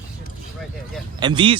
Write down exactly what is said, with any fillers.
Right here, yeah. And these